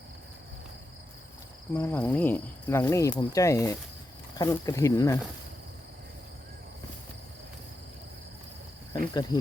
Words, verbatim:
มาหลังนี้หลังนี้ผมใจขั้นกระถินนะขั้นกระถิน